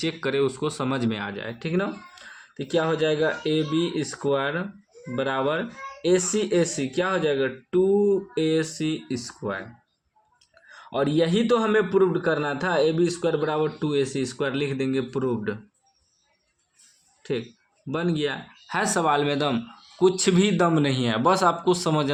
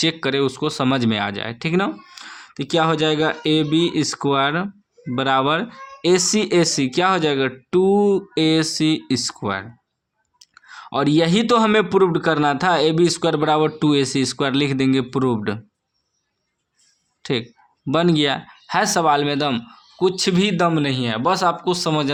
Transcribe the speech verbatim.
Check करें, उसको समझ में आ जाए, ठीक ना। तो क्या हो जाएगा, ए बी स्क्वायर बराबर ए सी ए सी क्या हो जाएगा, टू ए सी स्क्वायर। और यही तो हमें प्रूव्ड करना था, ए बी स्क्वायर बराबर टू ए सी स्क्वायर, लिख देंगे प्रूव्ड, ठीक, बन गया। है सवाल में दम? कुछ भी दम नहीं है, बस आपको समझ